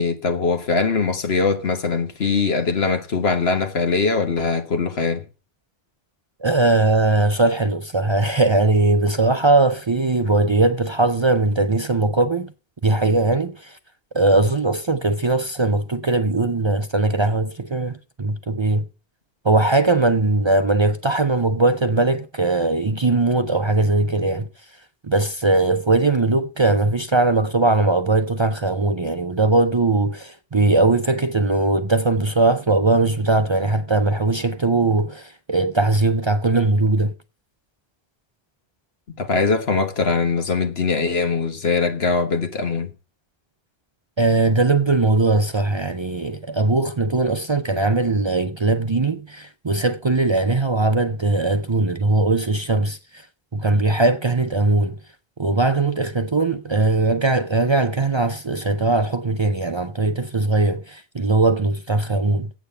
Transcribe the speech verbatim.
طب هو في علم المصريات مثلا في أدلة مكتوبة عن لعنة فعلية ولا كله خيال؟ آه سؤال حلو الصراحة. يعني بصراحة في بلديات بتحذر من تدنيس المقابر، دي حقيقة يعني. آه أظن أصلا كان في نص مكتوب كده بيقول، استنى كده أحاول أفتكر كان مكتوب إيه. هو حاجة من من يقتحم مقبرة الملك آه يجيب موت أو حاجة زي كده يعني. بس آه في وادي الملوك آه مفيش لعنة مكتوبة على مقبرة توت عنخ آمون يعني، وده برضو بيقوي فكرة إنه اتدفن بسرعة في مقبرة مش بتاعته يعني، حتى ملحقوش يكتبوا التحذير بتاع كل الملوك ده. طب عايز أفهم أكتر عن النظام الديني أيامه وإزاي رجعوا عبادة أمون. آه، ده لب الموضوع الصراحة يعني. أبوه خنتون أصلا كان عامل انقلاب ديني، وساب كل الآلهة وعبد آه، آتون اللي هو قرص الشمس، وكان بيحارب كهنة آمون. وبعد موت إخناتون آه، رجع رجع الكهنة على السيطرة على الحكم تاني يعني، عن طريق طفل صغير اللي هو ابنه توت عنخ آمون.